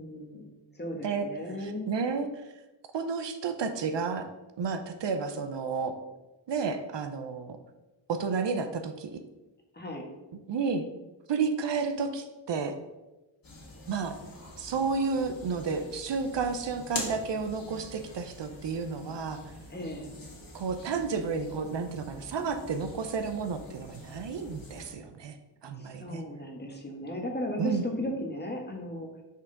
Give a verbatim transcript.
うん、そうですで、ね。ね、この人たちが、まあ、例えばその、ね、あの、大人になった時はい。に、振り返る時って、まあ、そういうので、瞬間瞬間だけを残してきた人っていうのは、ええ。こう、タンジブルにこう、なんていうのかな、触って残せるものっていうのがないんですよね、あんまりね。そうなんですよね。だから私時うん。々ね、あの